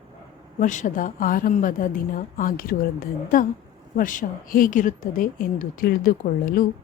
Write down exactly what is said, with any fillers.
ವರ್ಷದ ಆರಂಭದ ದಿನ ಆಗಿರುವುದರಿಂದ ವರ್ಷ ಹೇಗಿರುತ್ತದೆ ಎಂದು ತಿಳಿದುಕೊಳ್ಳಲು